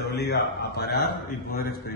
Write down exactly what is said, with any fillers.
te obliga a parar y poder experimentar.